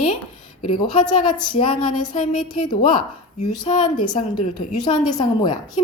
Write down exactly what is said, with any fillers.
그리고 화자가 지향하는 삶의 태도와 유사한 대상들을 유사한 대상은 뭐야? 힘